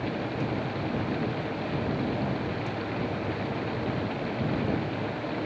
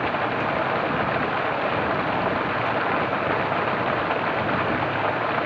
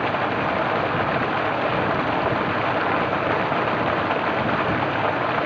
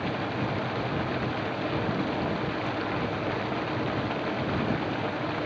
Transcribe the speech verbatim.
(no speech)